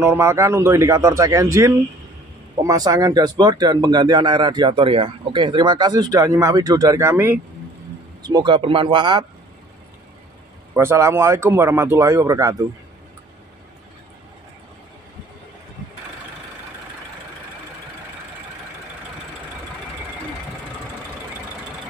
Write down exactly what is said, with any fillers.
Normalkan untuk indikator check engine, pemasangan dashboard, dan penggantian air radiator ya. Oke, terima kasih sudah nyimak video dari kami. Semoga bermanfaat. Wassalamualaikum warahmatullahi wabarakatuh.